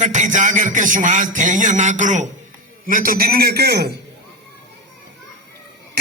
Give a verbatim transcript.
कट्ठी जाकर के समाज थे या ना करो। मैं तो दिन में क्यों